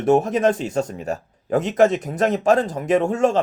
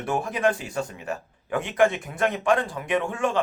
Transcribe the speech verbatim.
도 확인할 수 있었습니다. 여기까지 굉장히 빠른 전개로 흘러가